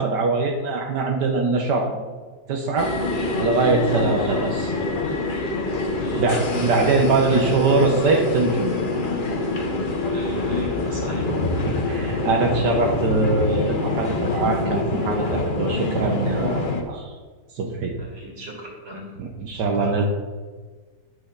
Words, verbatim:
عوايدنا احنا عندنا النشاط تسعة لغاية ثلاثة بس، بعدين باقي شهور الصيف تنجم. أنا تشرفت بالمحادثة معك، كانت محادثة وشكرا صبحي. شكرا. إن شاء الله